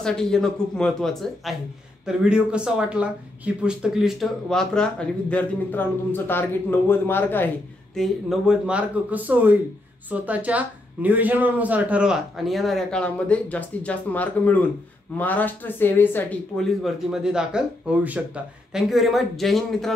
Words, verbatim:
साठी येणं खूप महत्त्वाचं आहे। तर व्हिडिओ कसा वाटला, ही पुस्तक लिस्ट वापरा आणि विद्यार्थी मित्रांनो तुमचं टार्गेट नव्वद मार्क आहे, ते नव्वद मार्क कसं होईल स्वतःच्या नियोजनानुसार ठरवा आणि येणाऱ्या काळामध्ये जास्तीत जास्त मार्क मिळवून महाराष्ट्र सेवेसाठी पोलीस भरतीमध्ये दाखल होऊ शकता। Thank you very much. जय हिंद मित्रांनो।